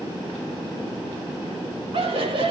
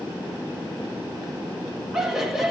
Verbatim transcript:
(no speech)